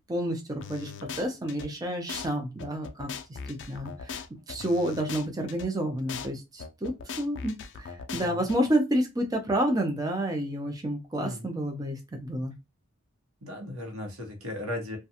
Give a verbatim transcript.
полностью руководишь процессом и решаешь сам, да, как действительно все должно быть организовано. То есть тут, м, да, возможно, этот риск будет оправдан, да, и очень классно Мгм. было бы, если так было. Да, наверное, все-таки ради